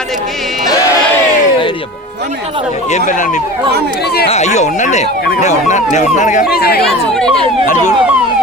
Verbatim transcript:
ఏం పేరు అయ్యో ఉన్నాను నేను ఉన్నా నేను ఉన్నానుగా